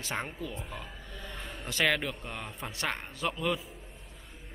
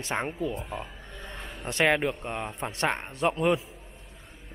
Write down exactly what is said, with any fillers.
sáng của xe được phản xạ rộng hơn